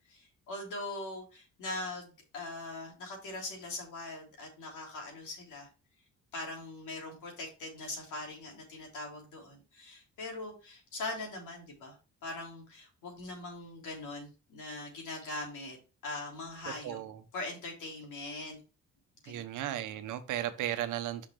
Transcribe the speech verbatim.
Although nag ah, nakatira sila sa wild at nakakaano sila, parang merong protected na safari nga na tinatawag doon. Pero sana naman 'di ba, parang 'wag namang gano'n na ginagamit, ah, mga hayop Totoo. for entertainment, Yun nga, gano'n. eh, 'no, pera-pera na lang